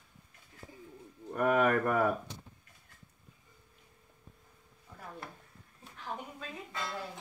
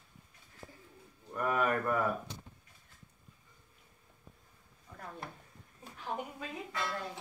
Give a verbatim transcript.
Ai ba. Ở đâu vậy? Không biết. Đâu đây.